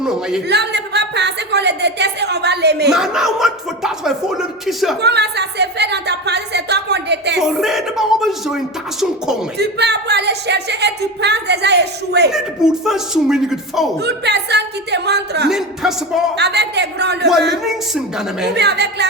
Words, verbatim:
Non, l'homme ne peut pas passer qu'on le déteste et on va l'aimer. Comment ça s'est fait dans ta pensée, c'est toi qu'on déteste. Tu pars pour aller chercher et tu penses déjà échouer. Toute personne qui te montre avec des grands levains ou bien avec la